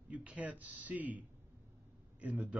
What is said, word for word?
you can't see in the dark.